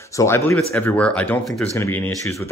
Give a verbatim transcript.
So I believe it's everywhere. I don't think there's going to be any issues with